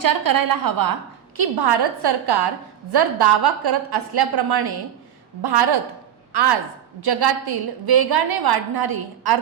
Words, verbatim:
विचार करायला हवा की भारत सरकार जर दावा करत असल्याप्रमाणे भारत आज जगातील वेगाने वाढणारी